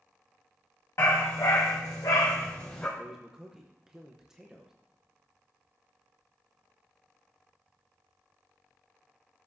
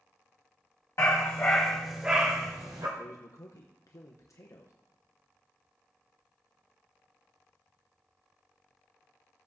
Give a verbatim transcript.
There's Mukoki peeling potatoes.